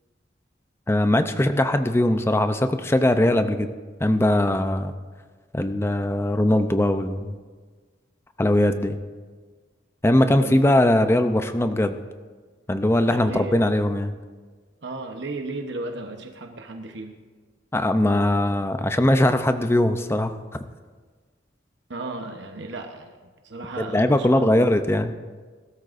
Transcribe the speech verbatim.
آه، ما عدتش بشجع حد فيهم بصراحة، بس أنا كنت بشجع الريال قبل كده، أيام بقى ال- رونالدو بقى والحلويات دي، أيام ما كان في بقى ريال وبرشلونة بجد، اللي هو اللي احنا متربيين ليه؟ عليهم يعني. اه، ليه ليه دلوقتي ما بقتش تحب حد فيهم؟ آه، ما عشان مش عارف حد فيهم الصراحة. اه يعني لا، بصراحة اللعيبة كلها برشلونة. اتغيرت يعني.